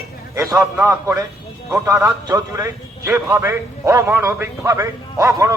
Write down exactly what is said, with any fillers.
এসব না করে গোটা রাজ্য জুড়ে যেভাবে অমানবিকভাবে অগণ